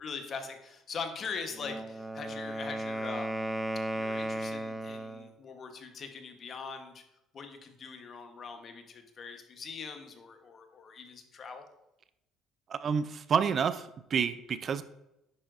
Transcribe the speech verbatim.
really fascinating. So I'm curious, like, has your has your um, your interest in, in World War Two taken you beyond what you could do in your own realm, maybe to various museums or or, or even some travel? Um, funny enough, be because